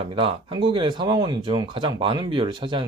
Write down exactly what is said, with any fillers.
합니다. 한국인의 사망 원인 중 가장 많은 비율을 차지하는